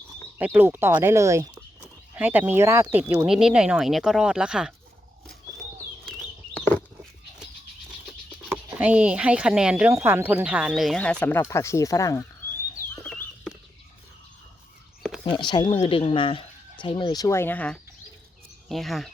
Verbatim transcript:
ไปปลูกต่อได้เลยให้แต่มีรากติดอยู่นิดๆหน่อยๆเนี่ยก็รอดแล้วค่ะให้ให้คะแนนเรื่องความทนทานเลยนะคะสำหรับผักชีฝรั่งเนี่ยใช้มือดึงมาใช้มือช่วยนะคะนี่ค่ะ